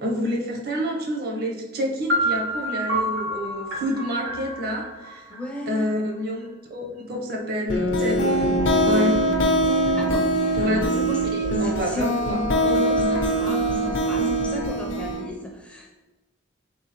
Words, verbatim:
On voulait faire tellement de choses, on voulait check-in, puis après on voulait aller au, au food market là, Ouais. euh, Myeongdong, comment ça s'appelle, tu sais, le, ouais, Attends, ouais, je sais pas si c'est on c'est va c'est faire en quoi. en octobre, ça sera ça sera c'est pour ça qu'on organise.